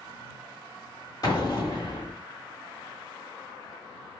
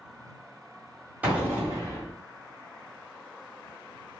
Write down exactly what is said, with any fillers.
(no speech)